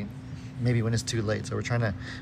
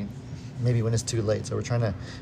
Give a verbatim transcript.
maybe when it's too late. So we're trying to